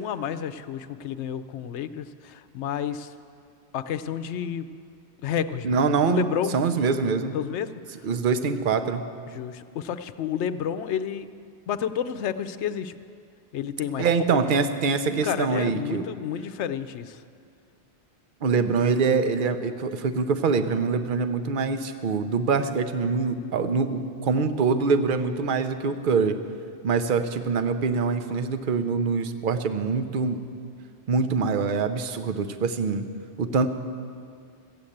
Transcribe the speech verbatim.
um a mais, acho que o último que ele ganhou com o Lakers, mas a questão de recorde. Não, não, o LeBron, são os mesmos mesmo. São os mesmos? Os dois têm quatro. Justo. Só que, tipo, o LeBron, ele bateu todos os recordes que existem. Ele tem mais... É, então, tem essa, tem essa questão. Cara, aí. É muito, que... muito diferente isso. O LeBron, ele é, ele é... Foi aquilo que eu falei. Pra mim, o LeBron é muito mais, tipo, do basquete mesmo, no, como um todo, o LeBron é muito mais do que o Curry. Mas só que, tipo, na minha opinião, a influência do Curry no, no esporte é muito, muito maior. É absurdo. Tipo assim, o tanto...